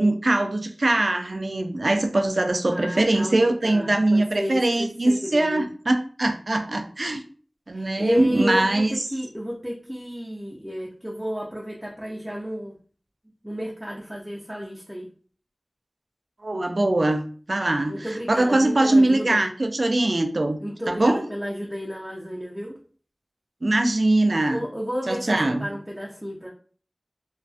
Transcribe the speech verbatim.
um caldo de carne, aí você pode usar da sua Ah, preferência, caldo de eu tenho da carne, minha pode ser esse preferência, segredo. né, E eu vou ter mas que eu vou ter que, eh, que eu vou aproveitar para ir já no no mercado e fazer essa lista aí. boa, boa, vai lá. Muito Qualquer obrigada, coisa viu, pode pela me ajuda. ligar que eu te oriento, Muito tá obrigada bom? pela ajuda aí na lasanha, viu. Imagina. Vou eu vou Tchau, ver se eu tchau. separo um pedacinho pra